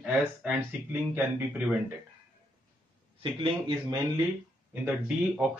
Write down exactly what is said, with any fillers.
S and sickling can be prevented. Sickling is mainly in the deoxyribonucleic